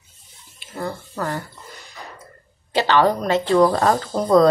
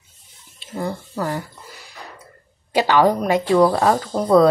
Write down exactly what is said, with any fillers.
Đó, mà cái tỏi cũng đã chua, cái ớt cũng vừa.